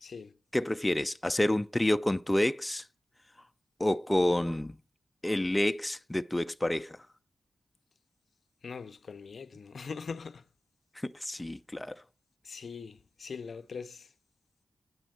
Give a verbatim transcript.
Sí. ¿Qué prefieres? ¿Hacer un trío con tu ex o con el ex de tu expareja? No, pues con mi ex, ¿no? Sí, claro. Sí, sí, la otra es.